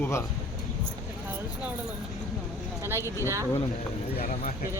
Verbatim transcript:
ಚೆನ್ನಾಗಿದ್ದೀರಾ?